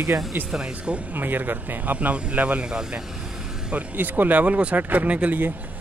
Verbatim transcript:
ठीक है। इस तरह इसको मेजर करते हैं, अपना लेवल निकालते हैं। और इसको लेवल को सेट करने के लिए